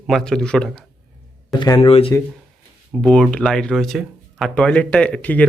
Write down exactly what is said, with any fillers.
মাত্র দুশো টাকা। ফ্যান রয়েছে, বোর্ড লাইট রয়েছে, আর টয়লেটটা ঠিক এর